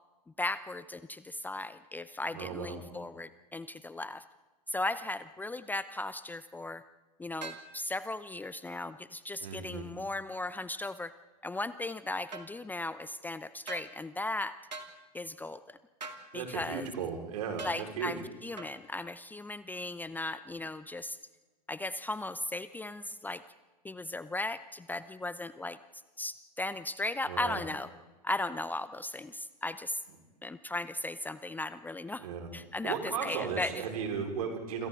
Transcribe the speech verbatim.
backwards and to the side if I Oh, didn't lean wow. forward and to the left. So I've had really bad posture for, you know, several years now. It's just getting more Mhm. and more hunched over. And one thing that I can do now is stand up straight. And that is golden That's a huge because goal. Yeah, like that's I'm huge. human. I'm a human being and not, you know, just I guess Homo sapiens, like he was erect, but he wasn't like s- standing straight up. I don't know. Wow. I don't know all those things. I just am trying to say something and I don't really know Yeah. enough What to caused say all it. But this? Have you what do you know